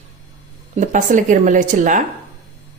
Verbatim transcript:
இந்த பசலைக்கீரை மேலே வச்சிடலாம்.